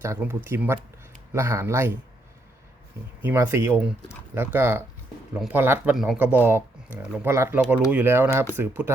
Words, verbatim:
จากหลวงปู่ทิมวัดละหารไร่มีมาสี่องค์แล้วก็หลวงพ่อรัตน์วัดหนองกระบอกหลวงพ่อรัตน์เราก็รู้อยู่แล้วนะครับสื่อพุทธ